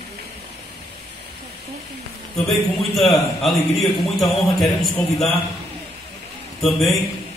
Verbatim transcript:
Também com muita alegria, com muita honra, queremos convidar também